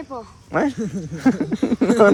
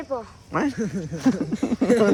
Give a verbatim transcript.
po. Ay?